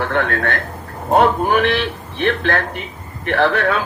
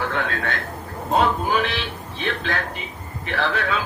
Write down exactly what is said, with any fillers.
निर्णय और उन्होंने ये प्लान की कि अगर हम